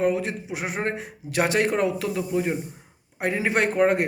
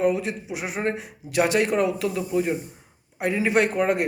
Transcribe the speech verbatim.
করা উচিত, প্রশাসনের যাচাই করা অত্যন্ত প্রয়োজন। আইডেন্টিফাই করার আগে